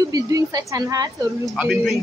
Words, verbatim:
Will you be doing such an art, or will I've been doing